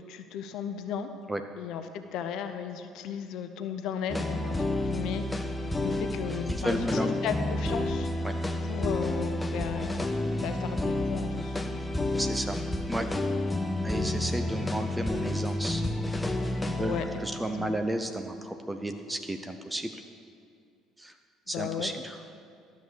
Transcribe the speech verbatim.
tu te sentes bien Ouais. et en fait derrière ils utilisent, heu, ton bien-être, entre guillemets, le fait que Ça enfin, le ils plus utilisent ta confiance Ouais. pour, heu, bah, bah, faire n'importe quoi. C'est ça, ouais. Et ils essayent de m'enlever mon aisance. Ils veulent que je Ouais. sois mal à l'aise dans ma propre ville, ce qui est impossible. C'est Bah ouais. impossible.